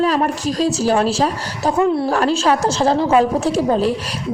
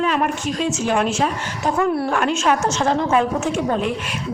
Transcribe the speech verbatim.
আমার কি হয়েছিল অনিশা? তখন অনিশা তার সাজানো গল্প থেকে বলে